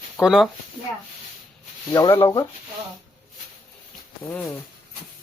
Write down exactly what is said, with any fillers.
कोण एवढ्या लवकर हम्म